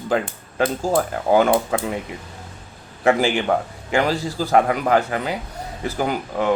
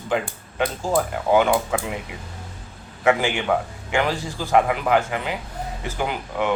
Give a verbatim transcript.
button को on off करने के करने के बाद क्या हम इसको साधारण भाषा में इसको हम